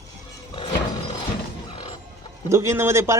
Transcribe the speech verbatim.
दोघींमध्ये पार्ट